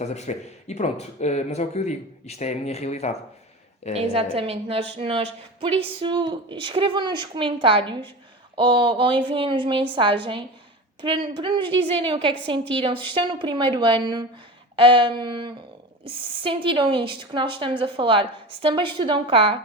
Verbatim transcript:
Estás a perceber? E pronto, uh, mas é o que eu digo, isto é a minha realidade. Uh... Exatamente, nós, nós... Por isso, escrevam nos comentários ou, ou enviem-nos mensagem para, para nos dizerem o que é que sentiram, se estão no primeiro ano, um, se sentiram isto que nós estamos a falar, se também estudam cá,